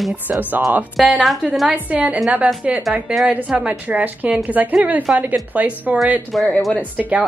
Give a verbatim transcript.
It's so soft. Then after the nightstand and that basket back there, I just have my trash can because I couldn't really find a good place for it where it wouldn't stick out